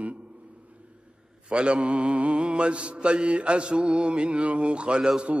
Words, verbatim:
فلما استيئسوا منه خلصوا